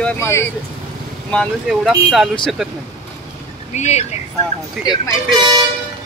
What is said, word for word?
माणूस माणूस एवढा चालू शकत नाही. मी येते. हा हा ठीक आहे.